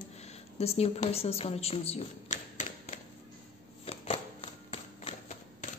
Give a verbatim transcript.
this new person is going to choose you.